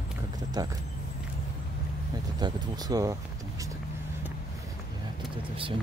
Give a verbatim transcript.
Как-то так. Это так, в двух словах, потому что я тут это все